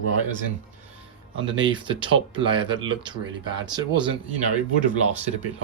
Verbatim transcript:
right, as in underneath the top layer that looked really bad. So it wasn't, you know, it would have lasted a bit